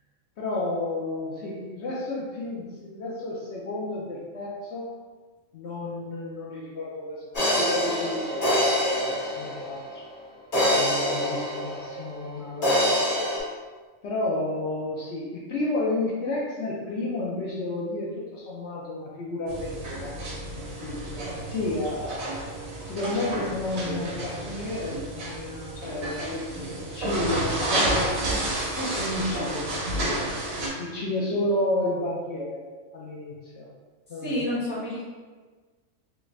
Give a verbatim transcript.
Però sì, il resto del film, il resto del secondo e del terzo non, non li ricordo quasi per niente. Al massimo una cosa. Però sì, il primo, il T-Rex nel primo invece devo dire tutto sommato una figura pregevole. Sì, eh, sicuramente non, cioè, uccide, uccide solo il banchiere all'inizio. Non- Sì, non so, mi,